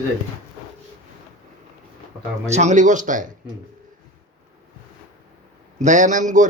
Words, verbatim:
चांगली गोष्ट आहे. दयानंद गोरे